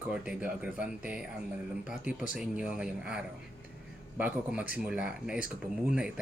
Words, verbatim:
Ortega Agravante ang manulumpati po sa inyo ngayong araw. Bago ko magsimula, nais ko po muna itayo